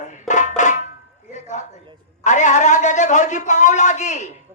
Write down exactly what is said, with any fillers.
अरे हरा दे भाऊजी पाव लागी